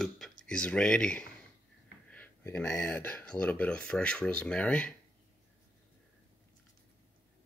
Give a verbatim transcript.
Soup is ready. We're going to add a little bit of fresh rosemary.